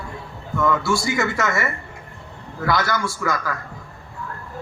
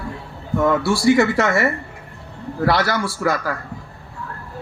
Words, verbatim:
दूसरी कविता है राजा मुस्कुराता है।